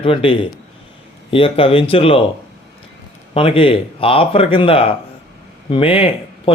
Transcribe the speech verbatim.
అటువంటి ఈ యొక్క వెంచర్లో మనకి ఆఫర్ కింద మే